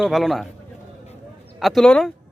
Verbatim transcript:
ভালো না আর তুলো না